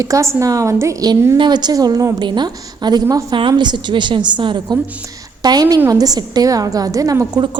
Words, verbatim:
Because நான் வந்து என்னை வச்சு சொல்லணும் அப்படின்னா அதிகமாக ஃபேமிலி சுச்சுவேஷன்ஸ் தான் இருக்கும். டைமிங் வந்து செட்டே ஆகாது. நம்ம கொடுக்க